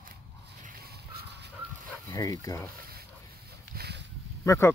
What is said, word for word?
There you go. Mirko,